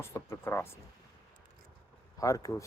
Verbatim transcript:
Просто прекрасно. Харків